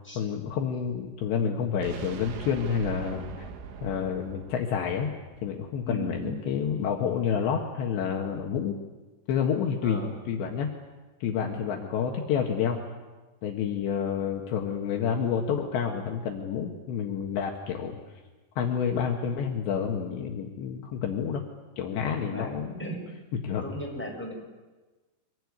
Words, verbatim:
Còn mình cũng không thực ra mình không phải, kiểu, dân chuyên hay là, ờ, mình chạy dài ấy, thì mình cũng không cần phải những cái bảo hộ như là lót hay là mũ. Thực ra mũ thì tùy Ờ. tùy bạn nhá, tùy bạn thì bạn có thích đeo thì đeo. Tại vì, ờ, thường người ta đua tốc độ cao người ta mới cần mũ, nhưng mình đạt, kiểu, hai mươi ba mươi ki lô mét trên giờ mình nghĩ mình cũng không cần mũ đâu, kiểu, ngã thì nó cũng bình thường. Công nhận là